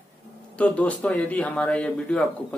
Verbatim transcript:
तो दोस्तों, यदि हमारा यह वीडियो आपको